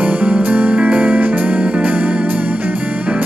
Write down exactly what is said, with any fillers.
(no speech)